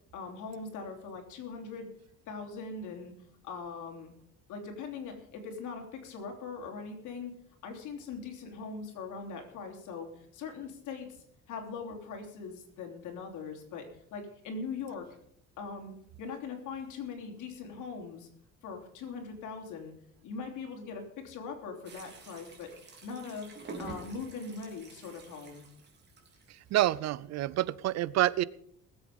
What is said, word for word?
um, homes that are for like two hundred thousand, and um, like depending if it's not a fixer-upper or anything, I've seen some decent homes for around that price. So certain states have lower prices than, than others, but like in New York, um, you're not going to find too many decent homes for two hundred thousand. You might be able to get a fixer-upper for that price, but not a uh, move-in ready sort of home. No, no. Uh, but the point, uh, but it